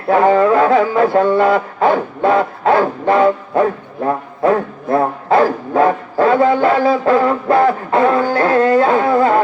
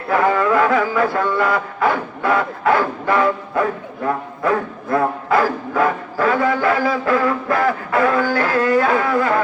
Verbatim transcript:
মাশাআল্লাহ আল্লাহ আল্লাহ আল্লাহ আল্লাহ আল্লাহ